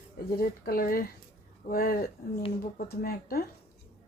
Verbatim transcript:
এই যে রেড কালারের ওয়্যার নিয়ে নেব প্রথমে একটা।